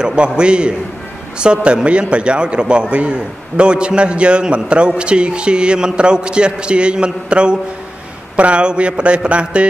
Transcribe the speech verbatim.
rồi bỏ vi số tờ miên phải giáo rồi bỏ vi đôi chân dương mình trâu chi chi mình trâu chia chi mình trâu prao vi đây đây